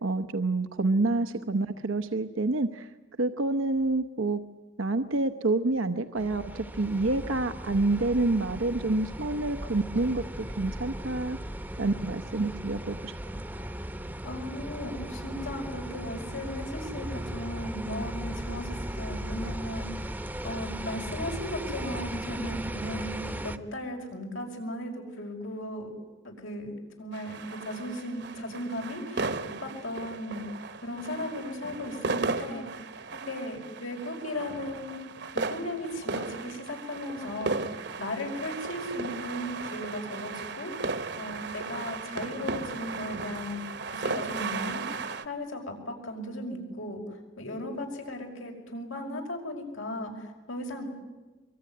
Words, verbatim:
어 좀 겁나시거나 그러실 때는 그거는 뭐 "나한테 도움이 안 될 거야. 어차피 이해가 안 되는 말은 좀 선을 긋는 것도 괜찮다."라는 말씀을 드려보고 싶어요. 어 진짜 그렇게 말씀을 해 주시니까 정말 마음이 좋아졌어요. 왜냐면 어 말씀하신 것처럼 저는 몇 달 전까지만 해도 불구하고 그 정말 그 자존심 자존감이 높았던 그런 사람으로 살고 있었는데, 이게 외국이라는 학년이 지워지기 시작하면서 나를 펼칠 수 있는 기회가 적어지고 어 내가 자유로워지는 거에 대한 좀 사회적 압박감도 좀 있고 뭐 여러 가지가 이렇게 동반하다 보니까 더 이상